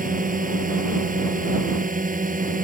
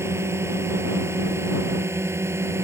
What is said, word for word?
(no speech)